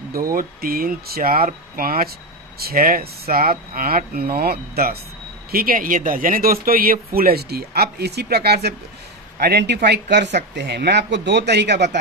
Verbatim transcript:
दो तीन चार पाँच छः सात आठ नौ दस। ठीक है, ये दस, यानी दोस्तों ये फुल एच डी। आप इसी प्रकार से आइडेंटिफाई कर सकते हैं। मैं आपको दो तरीका बता